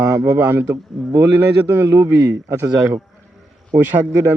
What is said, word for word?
বাবা আমি তো বলি নাই যে তুমি লুবি। আচ্ছা যাই হোক, ওই শাক দুটো